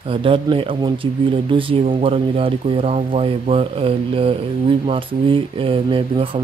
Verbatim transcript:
daal dinay amoon ci bii le dossier ba mu waral ñu daal di koy renvoyé ba le huit mars huit mai bi nga xam